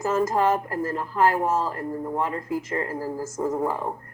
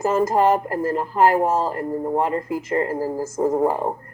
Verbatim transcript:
on top, and then a high wall, and then the water feature, and then this was low.